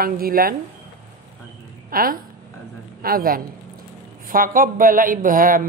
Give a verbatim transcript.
panggilan azan. Faqabbala ibham